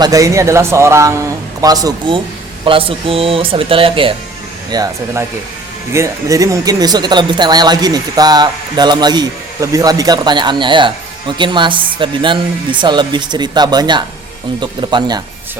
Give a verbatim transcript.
Saga ini adalah seorang kepala suku, kepala suku Sabitalake ya? Ya, Sabitalake. Jadi, jadi mungkin besok kita lebih tanya lagi nih, kita dalam lagi, lebih radikal pertanyaannya ya. Mungkin Mas Ferdinand bisa lebih cerita banyak untuk kedepannya.